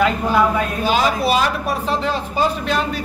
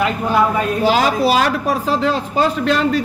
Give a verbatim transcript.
होगा। तो आप वार्ड पार्षद है, स्पष्ट बयान दीजिए।